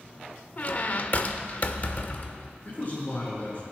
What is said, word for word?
It was a violation.